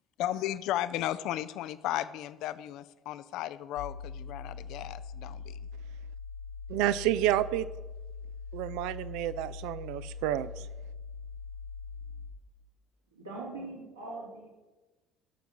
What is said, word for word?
Don't be driving a twenty twenty-five B M W on the side of the road because you ran out of gas. Don't be. Now, see, y'all be reminding me of that song, No Scrubs. Don't be all